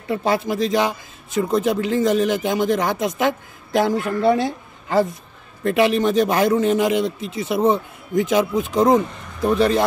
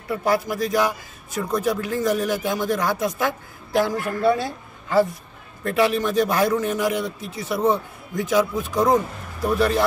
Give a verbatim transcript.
sector पाचमध्ये ज्या सिडकोच्या बिल्डिंग झालेल्या त्यामध्ये राहत असतात, त्या अनुषंगाने आज पेटालीमध्ये बाहेरून येणाऱ्या व्यक्तीची सर्व विचारपूस करून तो जर